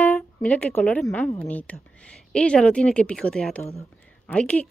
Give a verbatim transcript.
Mira qué colores más bonitos. Ella lo tiene que picotear todo. Ay, qué,